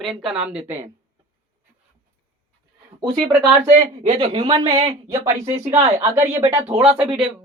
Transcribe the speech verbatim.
Brain का नाम देते हैं। उसी प्रकार से ये जो ह्यूमन में है ये परिशेषिका है, अगर ये बेटा थोड़ा सा भी